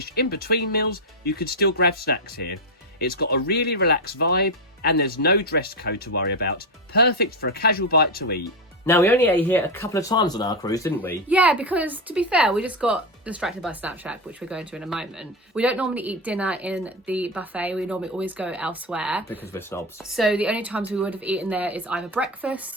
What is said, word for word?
In between meals, you could still grab snacks here. It's got a really relaxed vibe and there's no dress code to worry about. Perfect for a casual bite to eat. Now, we only ate here a couple of times on our cruise, didn't we? Yeah, because to be fair, we just got distracted by Snapchat, which we're going to in a moment. We don't normally eat dinner in the buffet. We normally always go elsewhere. Because we're snobs. So the only times we would have eaten there is either breakfast